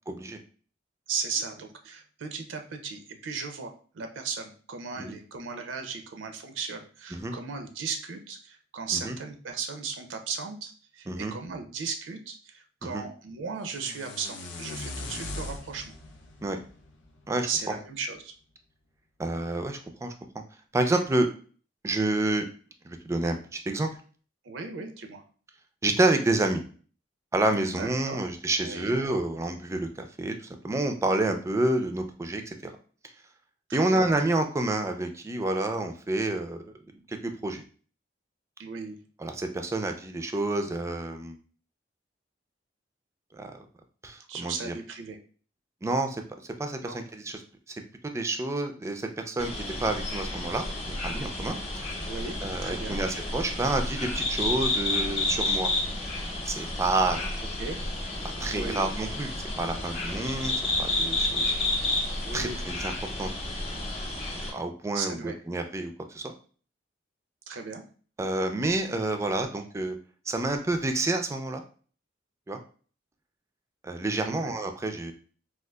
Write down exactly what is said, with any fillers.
Obligé. C'est ça, donc petit à petit et puis je vois la personne, comment elle est, comment elle réagit, comment elle fonctionne, Mmh mh. comment elle discute quand Mmh mh. certaines personnes sont absentes Mmh et mh. comment elle discute Mmh mh. quand moi je suis absent. Je fais tout de suite le rapprochement Ouais. Ouais, et je c'est la comprends. même chose. Heu, ouais, je comprends, je comprends. Par exemple, heu, je je vais te donner un petit exemple. Oui, oui, dis-moi. J'étais avec des amis, à la maison, D'accord, heu, j'étais chez oui. eux, heu, voilà, on buvait le café tout simplement, on parlait un peu de nos projets et cetera et Très on a un bien. ami en commun avec qui, voilà, on fait, heu, quelques projets. Oui. Voilà, cette personne a dit des choses, hem bah, Sur comment sa dire? vie privée. Non, c'est pas c'est pas cette personne Non? qui a dit des choses, c'est plutôt des choses et cette personne qui était pas avec nous à ce moment-là, notre ami en commun, Oui, heu, très avec qui on est bien. assez proche, ben, a dit des petites choses, heu, sur moi. C'est pas OK. pas très Oui. grave non plus, c'est pas la fin du monde, c'est pas des choses très, Oui. très importantes, à au point C'est où être oui. énervé ou quoi que ce soit. Très bien. Heu, mais heu, voilà, donc heu, ça m'a un peu vexé à ce moment-là, tu vois? Heu, légèrement, Oui. hein, après j'ai